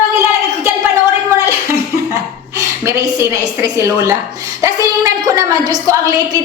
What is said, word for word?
Ang ilalagay ko dyan, panoorin mo na lang. May race na stress si Lola. Tapos tinignan ko naman, Diyos ko, ang lately